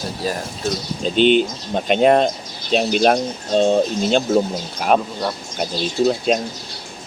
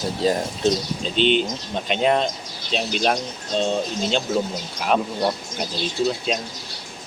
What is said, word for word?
saja. Betul. Jadi hmm. makanya yang bilang uh, ininya belum lengkap. Belum lengkap. Karena itulah yang